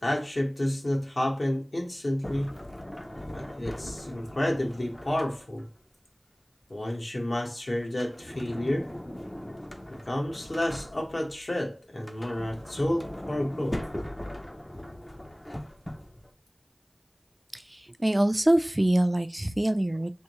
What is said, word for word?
That shift does not happen instantly, but it's incredibly powerful. Once you master that failure, becomes less of a threat and more a tool for growth. I also feel like failure